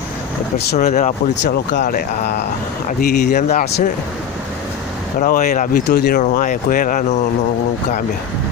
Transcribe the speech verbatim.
le persone della polizia locale a, a di, di andarsene, però eh, l'abitudine ormai è quella, non, non, non cambia.